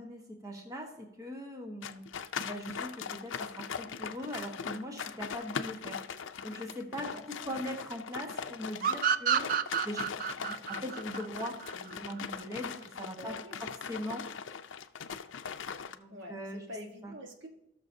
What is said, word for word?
ces tâches-là, c'est qu'on va juger que peut-être ça sera trop pour eux, alors que moi, je suis capable de le faire. Donc, je ne sais pas quoi mettre en place pour me dire que, que en fait, j'ai le droit de demander de l'aide, que ça ne va pas forcément. Ouais, euh, c'est pas évident. Est-ce que